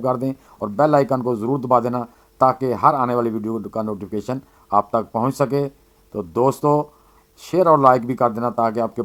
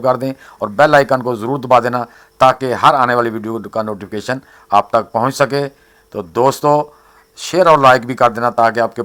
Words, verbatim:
कर दें और बेल आइकन को ज़रूर दबा देना ताकि हर आने वाली वीडियो का नोटिफिकेशन आप तक पहुंच सके। तो दोस्तों शेयर और लाइक भी कर देना ताकि आपके